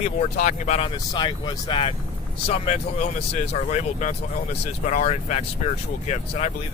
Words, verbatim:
People were talking about on this site was that some mental illnesses are labeled mental illnesses but are in fact spiritual gifts, and I believe